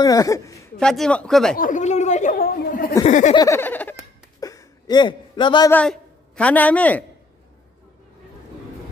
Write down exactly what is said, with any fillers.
Sachi mau, kau baik? Aku belum baik ya. Eh, lah bye bye. Khana में